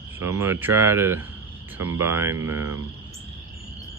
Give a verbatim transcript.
So I'm going to try to combine them.